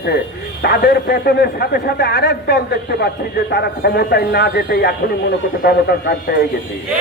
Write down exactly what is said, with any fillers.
তাদের পতনের সাথে সাথে আরেক দল দেখতে পাচ্ছি যে তারা ক্ষমতায় না যেতেই এখনই মনে করতে ক্ষমতার স্বার্থে হয়ে গেছে।